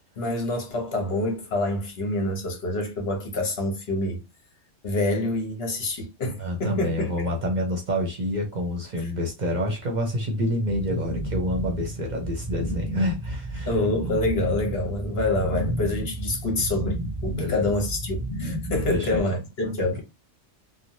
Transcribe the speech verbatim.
Mas o nosso papo tá bom e por falar em filme, nessas coisas, acho que eu vou aqui caçar um filme velho e assistir. Eu também, eu vou matar minha nostalgia com os filmes besteira. Eu acho que eu vou assistir Billy Mandy agora, que eu amo a besteira desse desenho. Opa, legal, legal, mano. Vai lá, vai. Depois a gente discute sobre o que cada um Beleza, assistiu. Até fechou. mais. Tchau, tchau.